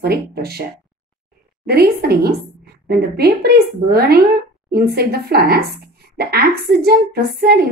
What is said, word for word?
atmospheric pressure. The reason is, when the paper is burning inside the flask, the oxygen present